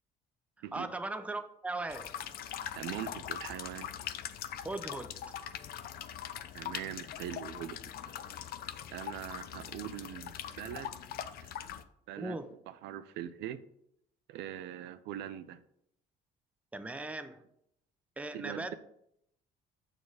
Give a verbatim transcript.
اه طب انا ممكن اقول حيوان. ممكن تقول حيوان. هدهد. تمام حلو الهدهد. انا هقول بلد. بلد مم. بحرف اله. آه هولندا. تمام. آه كده نبات.